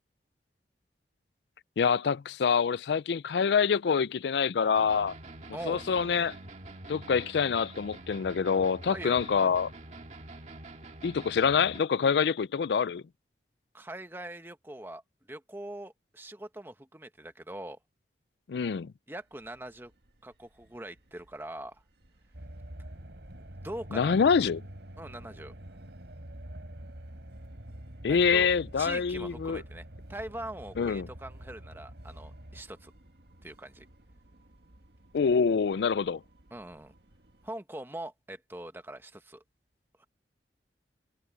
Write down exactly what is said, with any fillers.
いやー、タックさ、俺最近海外旅行行けてないから、もうそろおう。そろね、どっか行きたいなって思ってんだけど、タックなんはいはい。か、いいとこ知らない？どっか海外旅行行ったことある？海外旅行は、旅行、仕事も含めてだけど、うん。約ななじゅっカ国ぐらい行ってるから、どうかな。 ななじゅう？ うん、ななじゅう。えっと、ええー、だ地域もいぶ、含めてね、台湾を国とうん。考えるなら、あの、一つっていう感じ。おーおー、なるほど。うんうん。香港も、えっと、だから一つ。